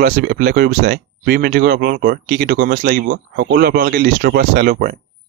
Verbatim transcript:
scholarship apply কৰিব বিচাৰে pre মেট্ৰিকৰ আপোনালোকৰ কি কি ডকুমেণ্টছ লাগিব সকলো আপোনালোকে লিষ্টৰ পৰা চাই ল'ব পাৰে